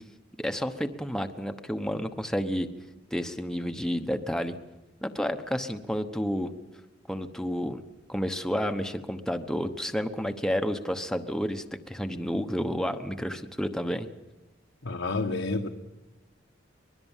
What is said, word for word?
É só feito por máquina, né? Porque o humano não consegue ter esse nível de detalhe. Na tua época, assim, quando tu, quando tu começou a mexer no computador, tu se lembra como é que eram os processadores, da questão de núcleo, a microestrutura também? Ah, lembro.